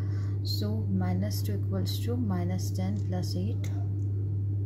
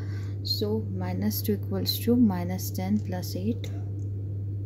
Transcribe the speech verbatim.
So minus two equals to minus ten plus eight.